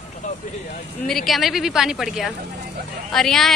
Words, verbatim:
मेरे कैमरे पे भी पानी पड़ गया और यहाँ